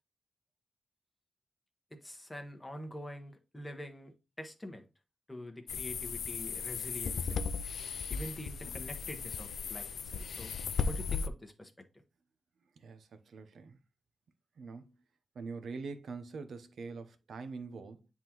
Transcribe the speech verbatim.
It's an ongoing living testament to the creativity, resilience, and even the interconnectedness of life itself. So, what do you think of this perspective? Yes, absolutely. You know, when you really consider the scale of time involved,